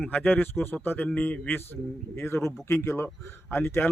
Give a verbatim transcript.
हजारी स्कोर स्वतः त्यांनी वीस हे जरूर बुकिंग केलं आणि त्या